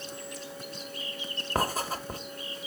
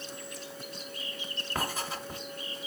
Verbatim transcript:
(no speech)